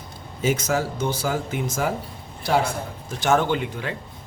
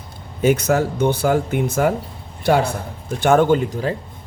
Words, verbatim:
एक साल, दो साल, तीन साल, चार साल, तो चारों को लिख दो, राइट।